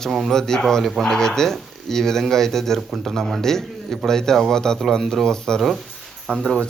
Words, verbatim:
ఆశ్రమంలో దీపావళి పండుగ అయితే ఈ విధంగా అయితే జరుపుకుంటున్నామండి. ఇప్పుడైతే అవ్వాతాతలు అందరూ వస్తారు. అందరూ